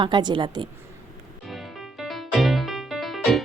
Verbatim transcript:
বাঁকা জেলাতে।